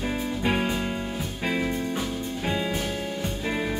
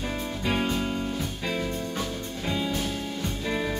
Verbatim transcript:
(no speech)